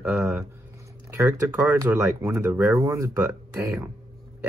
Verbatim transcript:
uh, character cards or like one of the rare ones, but damn.